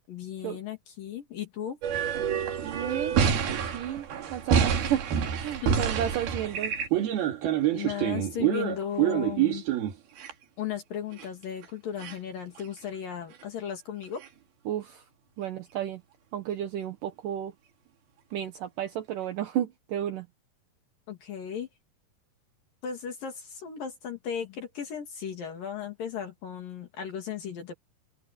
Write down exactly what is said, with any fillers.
Yo, Bien aquí. ¿Y tú? bien, aquí, cansada. ¿Qué andas haciendo? Widgeon are kind of Nada, interesting. estoy We're we're on the viendo eastern. unas preguntas de cultura general. ¿Te gustaría hacerlas conmigo? Uf, bueno, está bien. Aunque yo soy un poco mensa para eso, pero bueno, de una. Ok. Pues estas son bastante, creo que sencillas. Vamos a empezar con algo sencillo.